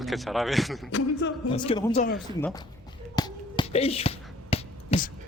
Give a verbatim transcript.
그렇게 잘하면 혼자 스케이트 혼자 할 수 있나? 에이씨